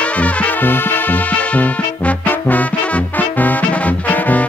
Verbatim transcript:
(no speech)